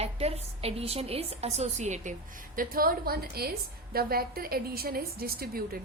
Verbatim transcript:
vector addition is associative. The third one is the vector addition is distributed.